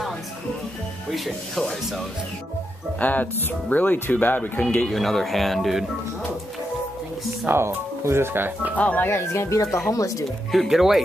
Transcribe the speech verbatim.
Sounds cool. We should kill ourselves. That's uh, really too bad we couldn't get you another hand, dude. Oh, thanks. Oh, who's this guy? Oh my god, he's gonna beat up the homeless dude. Dude, get away.